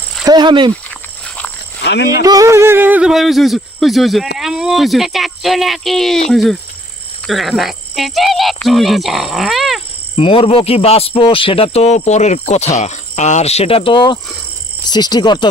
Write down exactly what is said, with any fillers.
হে হামিম হামিম না ভাই হইছে হইছে হইছে হইছে হইছে চাচ্ছ নাকি হইছে মরবো কি বাঁচবো সেটা তো পরের কথা, আর সেটা তো সৃষ্টিকর্তা